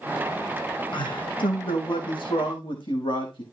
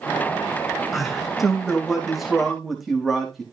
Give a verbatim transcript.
I don't know what is wrong with you, Ron. You